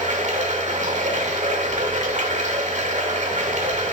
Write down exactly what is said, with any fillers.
(no speech)